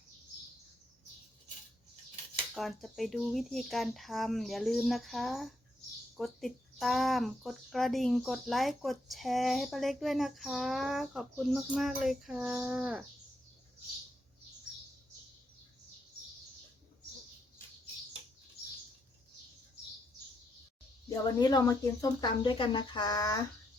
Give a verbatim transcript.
ก่อนจะไปดูวิธีการทำอย่าลืมนะคะกดติดตามกดกระดิ่งกดไลค์กดแชร์ให้ป้าเล็กด้วยนะคะขอบคุณมากๆเลยค่ะเดี๋ยววันนี้เรามากินส้มตำด้วยกันนะคะ